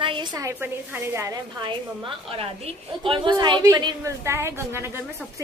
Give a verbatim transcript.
ये शाही पनीर खाने जा रहे हैं भाई, मम्मा और आदि। और वो शाही पनीर मिलता है गंगानगर में सबसे